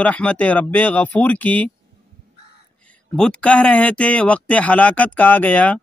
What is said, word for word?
रहमत रब्बे गफूर की। बुत कह रहे थे वक्त हलाकत का आ गया,